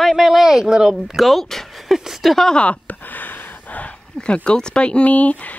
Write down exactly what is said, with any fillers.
Bite my leg, little goat. Stop. Got goats biting me.